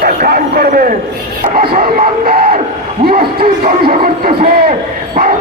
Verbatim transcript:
করবে মুসলমানদের মসজিদ ধ্বংস করতেছে।